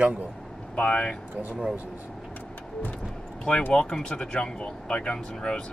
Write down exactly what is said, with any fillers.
Jungle by Guns N' Roses. Play Welcome to the Jungle by Guns N' Roses.